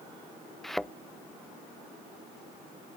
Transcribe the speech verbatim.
(no speech)